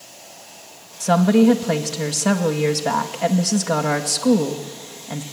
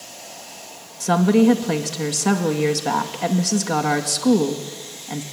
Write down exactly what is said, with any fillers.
Somebody had placed her several years back at Missus Goddard's school, and